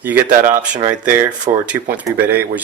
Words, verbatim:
You get that option right there for two point three bit eight, which